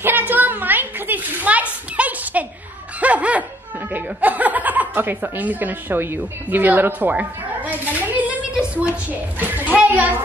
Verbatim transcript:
Can I do it on mine? Because it's my station. Okay, go. Okay, so Amy's gonna show you, give you a little tour. Wait, let me let me just switch it. Hey guys.